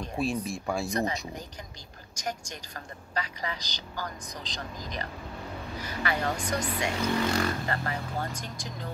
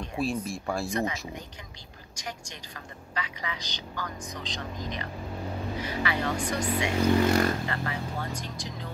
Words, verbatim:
yes. Queen Bee on so YouTube. That they can be protected from the backlash on social media. I also said that by wanting to know